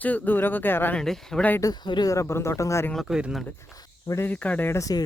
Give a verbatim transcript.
കുറച്ച് ദൂരമൊക്കെ കയറാനുണ്ട്. ഇവിടെ ആയിട്ട് ഒരു റബ്ബറും തോട്ടം കാര്യങ്ങളൊക്കെ വരുന്നുണ്ട്. ഇവിടെ ഒരു കടയുടെ സൈഡ്